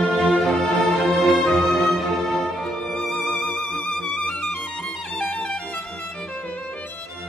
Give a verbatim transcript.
(no speech)